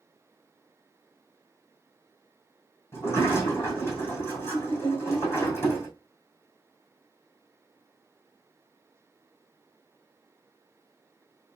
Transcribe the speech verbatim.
(no speech)